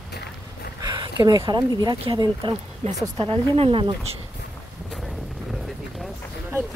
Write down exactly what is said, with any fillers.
Que me dejaran vivir aquí adentro. Me asustará alguien en la noche.